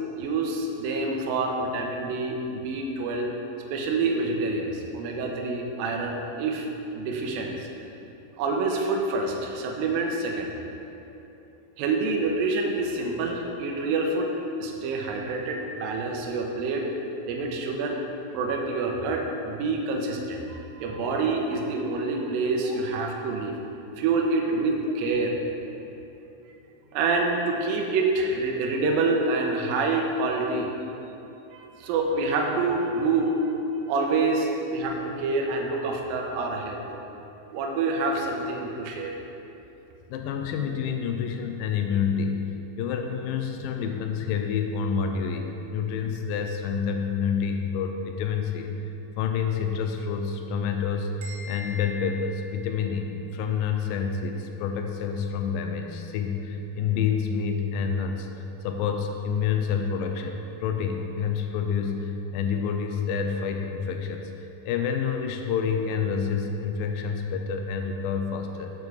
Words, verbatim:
use them for vitamin D, B twelve, especially vegetarians, omega three, iron if deficient. Always food first, supplements second. Healthy nutrition is simple. Eat real food, stay hydrated, balance your plate, limit sugar, protect your gut, be consistent. Your body is the only place you have to live. Fuel it with care. And to keep it readable and high quality, so we have to do always, we have to care and look after our health. What do you have something to share? The connection between nutrition and immunity. Your immune system depends heavily on what you eat. Nutrients that strengthen immunity include vitamin C, found in citrus fruits, tomatoes, and bell peppers. Vitamin E, from nuts and seeds, protects cells from damage. Zinc, in beans, meat, and nuts, supports immune cell production. Protein helps produce antibodies that fight infections. A well nourished body can resist infections better and recover faster.